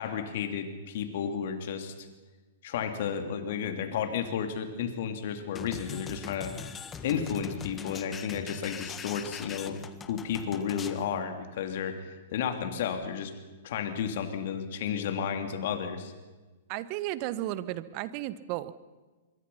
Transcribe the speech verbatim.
fabricated people who are just trying to, like, they're called influencers, influencers for a reason. They're just trying to influence people, and I think that just like distorts, you know, who people really are, because they're they're not themselves. They're just trying to do something to change the minds of others. I think it does a little bit of, I think it's both.